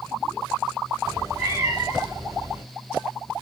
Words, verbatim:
(no speech)